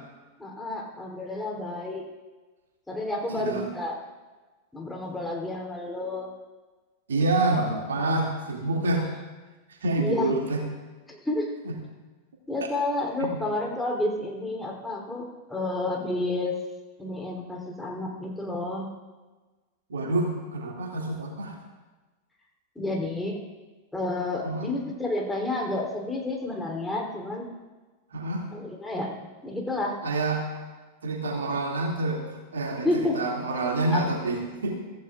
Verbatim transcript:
Heeh, alhamdulillah baik. Sorry nih aku baru bisa Iya, ngobrol-ngobrol lagi sama lo. iya, nggak apa-apa. Sibuk kan? Iya, Hidup kan? biasa. Aduh, kemarin tuh habis ini apa aku eh, habis iniin kasus anak gitu loh. Waduh, kenapa kasus apa? Jadi eh, ini tuh Heeh, ceritanya agak sedih sih sebenarnya, cuman heeh. eh, gimana ya? Ya gitulah. Kayak cerita moral nanti, eh cerita moralnya nggak tapi.